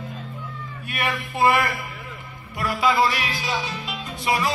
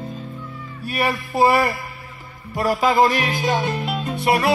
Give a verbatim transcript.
Y él fue protagonista sonoro.